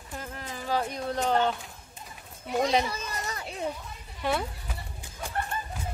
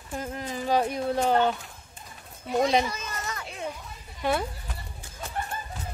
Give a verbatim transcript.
Hmm, wala. Muulan. Ha?